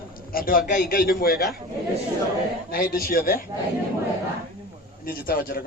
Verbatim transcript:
Andu a Ngai Ngai ni mwega na hindi ciothe ni njitagwo Njoroge